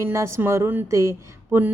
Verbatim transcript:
स्वामींना स्मरून ते पुन्हा